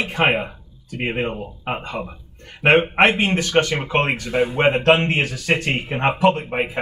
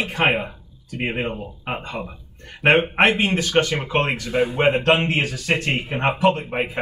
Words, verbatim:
bike hire to be available at the hub. Now, I've been discussing with colleagues about whether Dundee as a city can have public bike hire